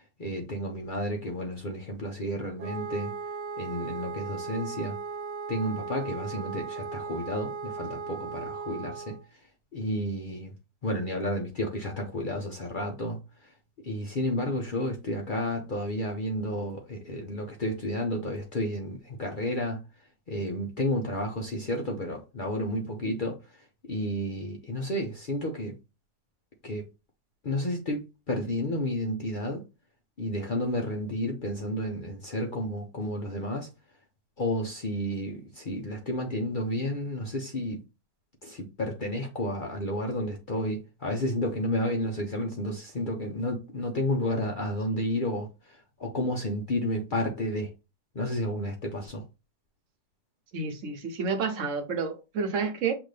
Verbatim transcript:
Eh, tengo a mi madre, que bueno, es un ejemplo a seguir realmente en, en lo que es docencia. Tengo un papá que básicamente ya está jubilado, le falta poco para jubilarse. Y bueno, ni hablar de mis tíos que ya están jubilados hace rato. Y sin embargo yo estoy acá todavía viendo eh, lo que estoy estudiando, todavía estoy en, en carrera. Eh, tengo un trabajo, sí, cierto, pero laboro muy poquito. Y, y no sé, siento que, que no sé si estoy perdiendo mi identidad y dejándome rendir pensando en, en ser como, como los demás, o si, si la estoy manteniendo bien, no sé si, si pertenezco a- al lugar donde estoy. A veces siento que no me va bien en los exámenes, entonces siento que no, no tengo un lugar a, a dónde ir o, o cómo sentirme parte de. No sé si alguna vez te pasó. Sí, sí, sí, sí me ha pasado, pero, pero ¿sabes qué?